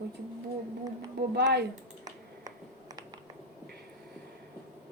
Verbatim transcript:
Бу-бу-бу-баю.